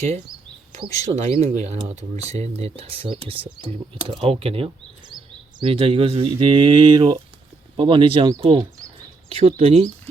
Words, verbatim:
이렇게 폭시로 나 있는 거예요. 하나, 둘, 셋, 넷, 다섯, 여섯, 일곱, 여덟, 아홉 개네요. 근데 이제 이것을 이대로 뽑아내지 않고 키웠더니